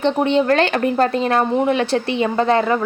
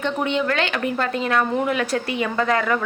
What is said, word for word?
இருக்கக்கூடிய விலை அப்படின்னு பார்த்தீங்கன்னா மூணு லட்சத்தி எண்பதாயிரம் ரூபாய்